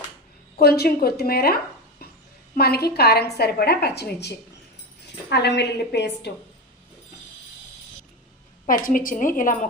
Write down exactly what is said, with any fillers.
కొంచెం కొత్తిమీర, మనకి కారం సరిపడా పచ్చిమిర్చి, అల్లం వెల్లుల్లి పేస్టు, పచ్చిమిర్చిని ఇలా